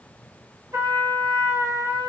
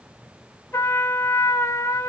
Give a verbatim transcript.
(no speech)